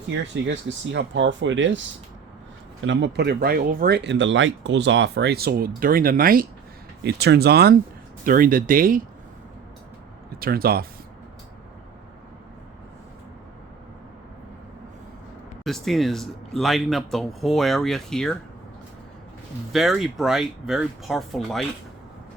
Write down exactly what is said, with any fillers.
here so you guys can see how powerful it is. And I'm gonna put it right over it, and the light goes off, right? So during the night it turns on, during the day it turns off. This thing is lighting up the whole area here. Very bright, very powerful light.